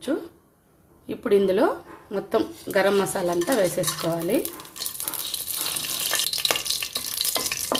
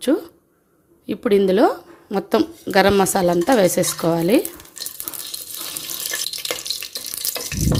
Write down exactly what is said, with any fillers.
ఇప్పుడు ఇందులో మొత్తం గరం మసాలా అంతా వేసేసుకోవాలి.